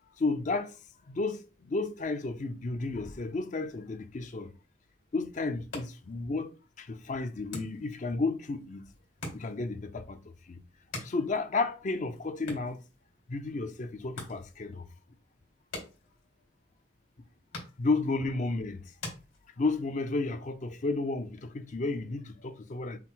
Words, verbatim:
So that's those those times of you building yourself, those times of dedication, those times is what defines the real you. If you can go through it, you can get the better part of you. So that that pain of cutting out, building yourself is what people are scared of. Those lonely moments, those moments where you are cut off, where no one will be talking to you, where you need to talk to someone